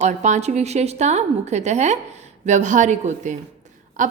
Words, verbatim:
और पांचवी विशेषता मुख्यतः व्यवहारिक होते हैं। अब